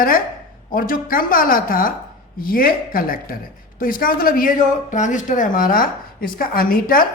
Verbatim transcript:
है और जो कम वाला था ये कलेक्टर है। तो इसका मतलब ये जो ट्रांजिस्टर है हमारा, इसका एमीटर